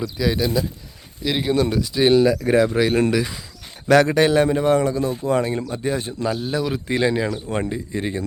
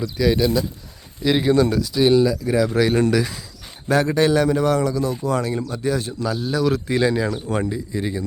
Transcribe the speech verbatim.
വൃത്തിയായിട്ട് തന്നെ ഇരിക്കുന്നുണ്ട്. സ്റ്റീലിൻ്റെ ഗ്രാബ് റെയിലുണ്ട്. ബാക്ക് ടൈൽ ലാമ്പിൻ്റെ ഭാഗങ്ങളൊക്കെ നോക്കുവാണെങ്കിലും അത്യാവശ്യം നല്ല വൃത്തിയിൽ തന്നെയാണ് വണ്ടി ഇരിക്കുന്നത്.